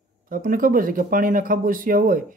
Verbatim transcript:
તો આપણને ખબર છે કે પાણીના ખાબોચિયા હોય